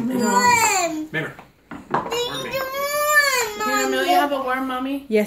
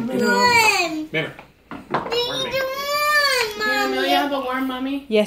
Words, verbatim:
Baby. Baby. Worm me. Can Amelia have a worm, Mommy? Yes.